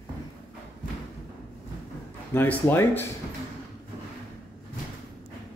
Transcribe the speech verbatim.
Nice light.